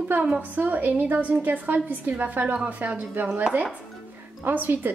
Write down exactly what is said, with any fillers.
coupé en morceaux et mis dans une casserole puisqu'il va falloir en faire du beurre noisette. Ensuite,